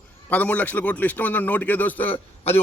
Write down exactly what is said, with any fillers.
పదమూడు లక్షల కోట్లు ఇష్టం ఉందని నోటికి ఏదో వస్తే అది